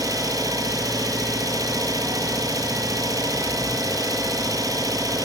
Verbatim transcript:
(no speech)